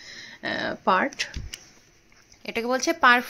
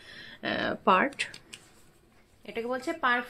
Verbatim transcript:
part, এটাকে বলছে পার